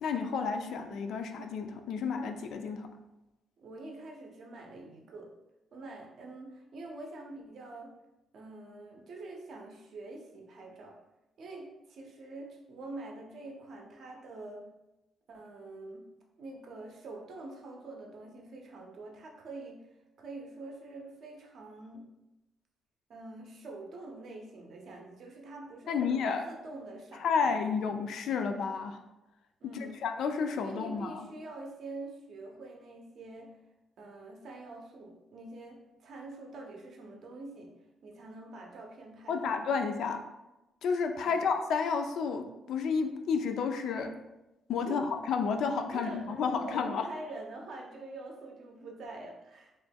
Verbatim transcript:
那你后来选了一个啥镜头？你是买了几个镜头啊？我一开始只买了一个，我买嗯，因为我想比较嗯，就是想学习拍照，因为其实我买的这一款它的嗯那个手动操作的东西非常多，它可以可以说是非常嗯手动类型的相机，就是它不是那你也那种自动的傻拍。太勇士了吧？这嗯，全都是手动因为你必须吗？要先学会那些，呃，三要素，那些参数到底是什么东西，你才能把照片拍出来。我打断一下，就是拍照嗯，三要素，不是一一直都是模特好看、模特好看、模特好看那如果吗？拍人的话，这个要素就不在了。